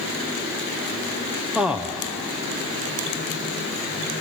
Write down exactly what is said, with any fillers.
Ah.